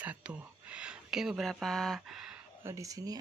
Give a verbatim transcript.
satu. Oke, beberapa uh, di sini